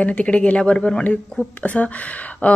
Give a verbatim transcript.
आणि तिकडे गेल्याबरोबर म्हणजे खूप असं